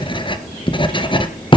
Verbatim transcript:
(no speech)